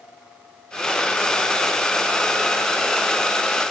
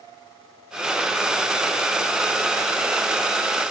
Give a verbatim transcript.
(no speech)